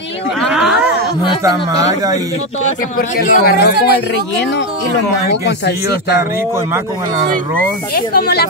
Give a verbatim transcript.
No está mal ahí. Es que porque lo agarró con el relleno y lo mojó con salsita. El quesillo está rico, y más con el arroz. Es como la